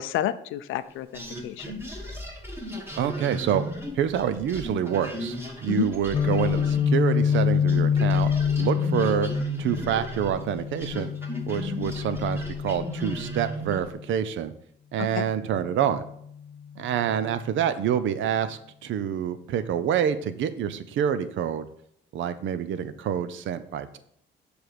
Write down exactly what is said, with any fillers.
set up two-factor authentication. Okay, so here's how it usually works. You would go into the security settings of your account, look for two-factor authentication, which would sometimes be called two-step verification, Okay. and turn it on. And after that, you'll be asked to pick a way to get your security code, like maybe getting a code sent by